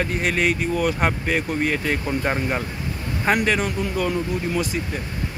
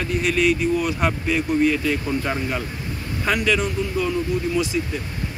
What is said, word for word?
di e leydi wo habbe ko wiyete kon dargal hande non dum do no duudi musidbe